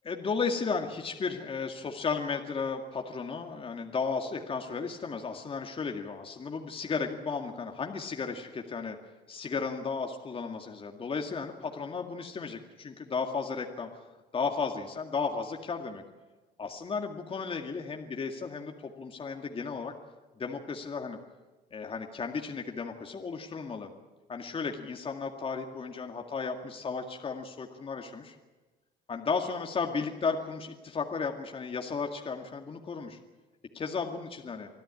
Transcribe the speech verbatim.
E, dolayısıyla, hani, hiçbir, eee, sosyal medya patronu, yani, daha az ekran süreli istemez. Aslında, hani, şöyle gibi, aslında bu bir sigara gibi bağımlılık. Hani, hangi sigara şirketi, hani, sigaranın daha az kullanılmasını ister? Dolayısıyla, hani, patronlar bunu istemeyecektir. Çünkü daha fazla reklam, daha fazla insan, daha fazla kâr demek. Aslında, hani, bu konuyla ilgili hem bireysel hem de toplumsal hem de genel olarak demokrasiler, hani, eee, hani, kendi içindeki demokrasi oluşturulmalı. Hani, şöyle ki, insanlar tarih boyunca, hani, hata yapmış, savaş çıkarmış, soykırımlar yaşamış. Hani, daha sonra mesela birlikler kurmuş, ittifaklar yapmış, hani, yasalar çıkarmış, hani, bunu korumuş. E, keza bunun için de, hani